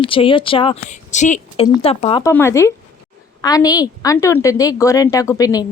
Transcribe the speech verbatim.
చేయొచ్చా, చి ఎంత పాపం అది అని అంటుంటుంది గోరెంటాకు పిన్ని.